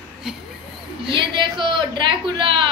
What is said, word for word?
ये देखो ड्रैकुला।